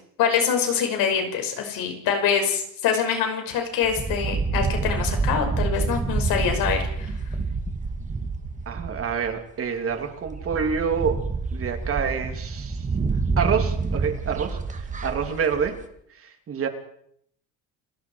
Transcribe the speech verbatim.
¿Cuáles son sus ingredientes? Así, tal vez se asemeja mucho al que este, al que tenemos acá, o tal vez no, me gustaría saber. A, a ver, el arroz con pollo de acá es arroz, ok, arroz, arroz verde, ya.